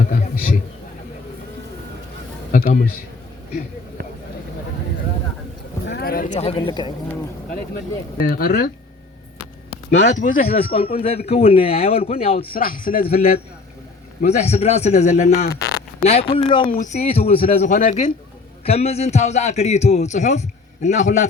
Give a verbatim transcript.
እሺ አቃመሽ ቀረ ማለት ብዙሕ በስ ቋንቋን ዘብክውን አይወልኩን ያው ስራሕ ስለዝፍለጥ ብዙሕ ስድራ ስለዘለና ናይ ኩሎም ውጽኢት እውን ስለዝኾነ ግን ከምዝን ታውዛ አክሪቱ ጽሑፍ እና ሁላታ